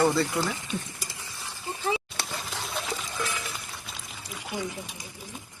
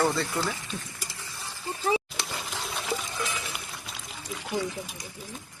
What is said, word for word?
ও দেখো না